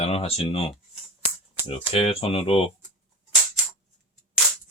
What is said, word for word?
하신 후 이렇게 손으로